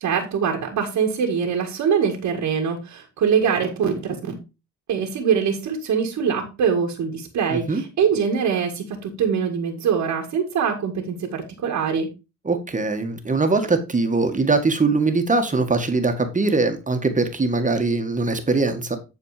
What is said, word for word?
Certo, guarda, basta inserire la sonda nel terreno, collegare poi il trasmettente e seguire le istruzioni sull'app o sul display Mhm. e in genere si fa tutto in meno di mezz'ora, senza competenze particolari. Ok, e una volta attivo, i dati sull'umidità sono facili da capire anche per chi magari non ha esperienza?